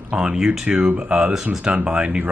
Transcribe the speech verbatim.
on YouTube. Uh, this one's done by New